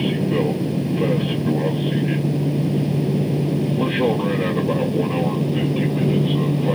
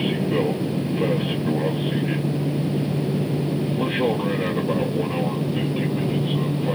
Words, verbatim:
seatbelt fastened while seated. We're showing right at about one hour and fifty minutes of